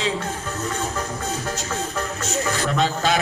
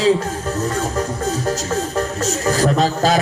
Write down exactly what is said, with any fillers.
Sementara